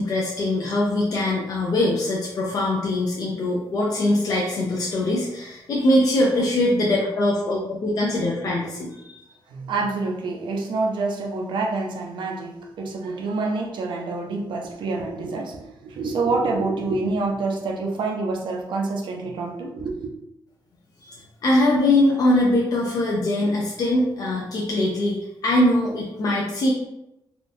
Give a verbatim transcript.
Interesting how we can uh, weave such profound themes into what seems like simple stories. It makes you appreciate the depth of uh, what we consider fantasy. Absolutely. It's not just about dragons and magic, it's about human nature and our deepest fear and desires. So, what about you? Any authors that you find yourself consistently drawn to? I have been on a bit of a Jane Austen uh, kick lately. I know it might seem